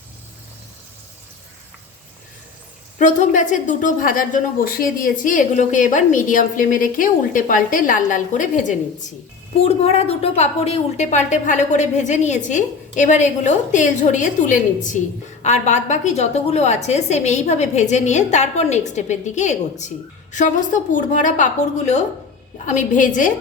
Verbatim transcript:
প্রথম ব্যাচের দুটো ভাজার জন্য বসিয়ে দিয়েছি, এগুলোকে এবার মিডিয়াম ফ্লেমে রেখে উল্টে পাল্টে লাল লাল করে ভেজে নিচ্ছি। পুর ভরা দুটো পাপড়ি উল্টে পাল্টে ভালো করে ভেজে নিয়েছি, এবার এগুলো তেল ঝরিয়ে তুলে নিচ্ছি। আর বাদ বাকি যতগুলো আছে সেম এইভাবে ভেজে নিয়ে তারপর নেক্সট স্টেপের দিকে এগোচ্ছি। সমস্ত পুর ভরা পাপড়গুলো আমি ভেজে